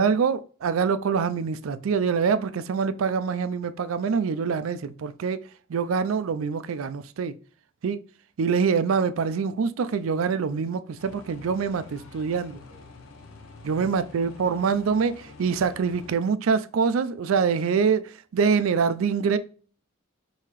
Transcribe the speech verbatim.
algo, hágalo con los administrativos, dígale, vea, porque ese man le paga más y a mí me paga menos, y ellos le van a decir, ¿por qué yo gano lo mismo que gana usted? ¿Sí? Y le dije, es más, me parece injusto que yo gane lo mismo que usted porque yo me maté estudiando. Yo me maté formándome y sacrifiqué muchas cosas, o sea, dejé de, de generar de ingresos